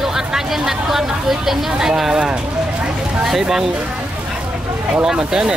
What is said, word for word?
อัดได้ยังนักก้อนนักคุยเต็มเนี่ยได้ว่าว่าใช้บองเราลองมันเต้นเนี่ย